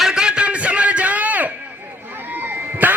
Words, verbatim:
को तुम समझ जाओ।